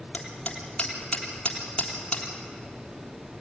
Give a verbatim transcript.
(no speech)